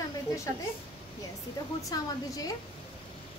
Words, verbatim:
আহমেদের সাথে। ইয়েস, এটা হচ্ছে আমাদের যে